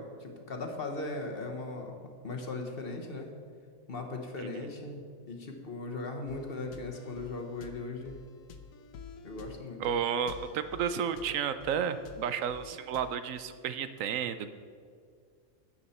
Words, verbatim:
Tipo, cada fase é, é uma, uma história diferente, né? Um mapa diferente. E, tipo, eu jogava muito quando era criança, quando eu jogo ele hoje. Eu gosto muito. O, o tempo desse eu tinha até baixado um simulador de Super Nintendo.